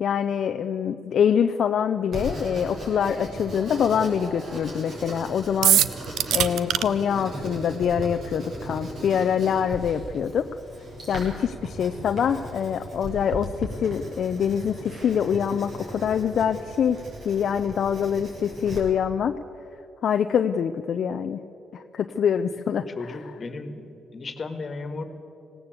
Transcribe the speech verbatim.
Yani, ımm, eylül falan bile, eee, okullar açıldığında babam beni götürürdü mesela. O zaman, eee, Konyaaltı'nda bir ara yapıyorduk kamp, bir ara Lara'da yapıyorduk. Ya, müthiş bir şey. Sabah, eee, Olcay o sesi, eee, denizin sesiyle uyanmak o kadar güzel bir şey ki, yani dalgaların sesiyle uyanmak harika bir duygudur yani. Katılıyorum sana. Çocuk benim eniştem memur.